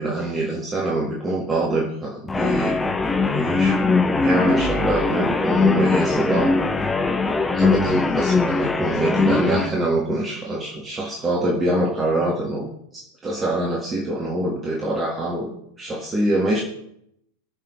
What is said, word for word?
لأن الإنسان لمّا بيكون طالب بي بيش بيعمل شغلات ما بتكون مميزة أبدًا، بس لمّا يكون هيك، لأن أحيانًا لمّا يكون الش الش الشخص طالب بيعمل قرارات إنه بتأثّر على نفسيته، إنه هو بده يطلّع حاله بشخصية ما